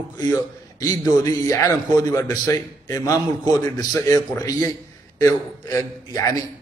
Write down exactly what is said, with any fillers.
iyo ciidoodii iyo calankoodii baa dhisay ee maamulkoodii dhisay ee qurxiyay ee yani